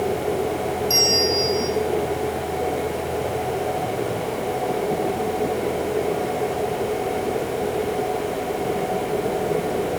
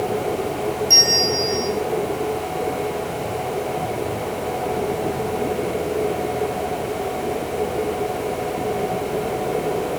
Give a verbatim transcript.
(no speech)